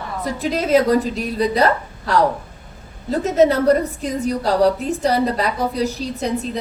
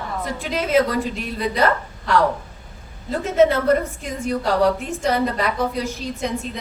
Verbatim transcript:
So today we are going to deal with the how. Look at the number of skills you cover. Please turn the back of your sheets and see the